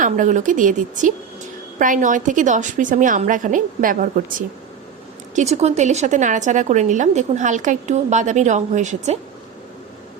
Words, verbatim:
আমড়াগুলোকে দিয়ে দিচ্ছি। প্রায় নয় থেকে দশ পিস আমি আমড়া এখানে ব্যবহার করছি। কিছুক্ষণ তেলের সাথে নাড়াচাড়া করে নিলাম। দেখুন হালকা একটু বাদামি রং হয়ে এসেছে।